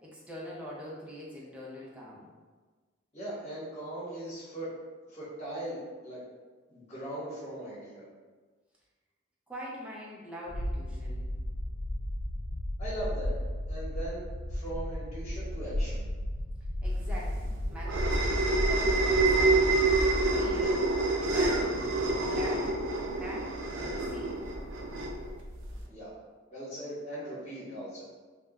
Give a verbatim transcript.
External order creates internal calm. Yeah, and calm is fer- fertile, like ground from idea. Quiet mind, loud intuition. I love that. And then from intuition to action. Exactly. Manifestation doesn't need excitement, it needs clarity. Clarity, plan, receive. Yeah, well said, and repeat also.